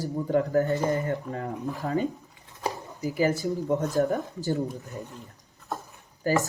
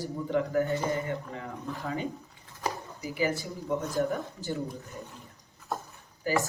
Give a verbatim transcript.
ਮਜ਼ਬੂਤ ਰੱਖਦਾ ਹੈਗਾ ਇਹ ਆਪਣਾ ਮਖਾਣੇ, ਤੇ ਕੈਲਸ਼ੀਅਮ ਦੀ ਬਹੁਤ ਜ਼ਿਆਦਾ ਜ਼ਰੂਰਤ ਹੈਗੀ ਹੈ। ਤਾਂ ਇਸ